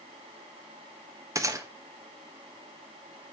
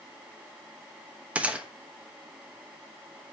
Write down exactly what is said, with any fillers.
(no speech)